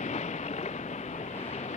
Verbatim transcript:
(no speech)